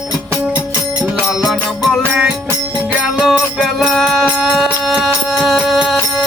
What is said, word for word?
লালন বলে গেল বেলা